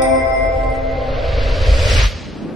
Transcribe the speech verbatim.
(no speech)